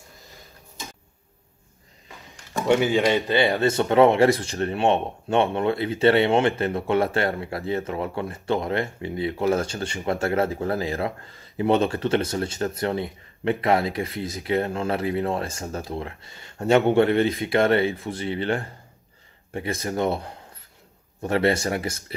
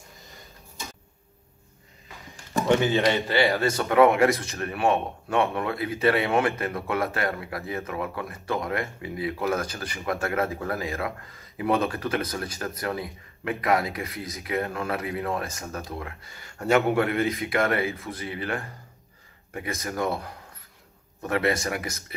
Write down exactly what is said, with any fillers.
Poi mi direte, eh, adesso però magari succede di nuovo. No, non lo eviteremo mettendo colla termica dietro al connettore, quindi colla da centocinquanta gradi, quella nera, in modo che tutte le sollecitazioni meccaniche, fisiche, non arrivino alle saldature. Andiamo comunque a riverificare il fusibile, perché essendo potrebbe essere anche